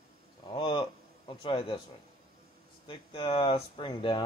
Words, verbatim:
So I'll, I'll try it this way. Stick the spring down.